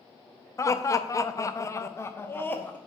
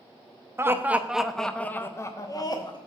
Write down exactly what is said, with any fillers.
(no speech)